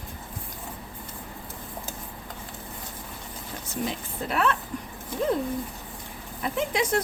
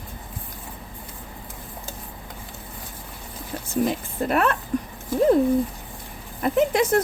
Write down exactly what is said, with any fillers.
Let's mix it up. Ooh, I think this is